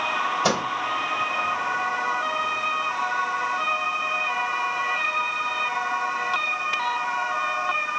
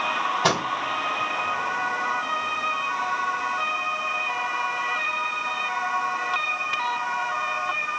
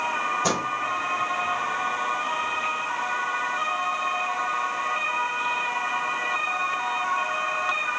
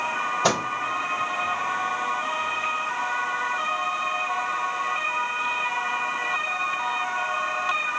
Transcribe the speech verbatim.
(no speech)